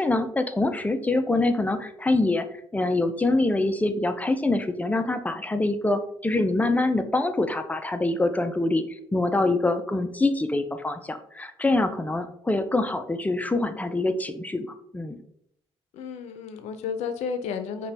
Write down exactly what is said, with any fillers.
是呢，在同时，其实国内可能他也，嗯，有经历了一些比较开心的事情，让他把他的一个就是你慢慢地帮助他把他的一个专注力挪到一个更积极的一个方向，这样可能会更好地去舒缓他的一个情绪嘛，嗯。嗯嗯，我觉得这一点真的